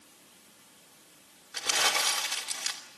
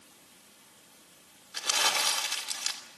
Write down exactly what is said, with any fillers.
(no speech)